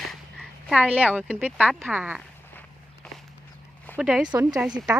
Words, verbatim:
ตายแล้วขึ้นไปตัดผ่าผู้ใดสนใจสิตัด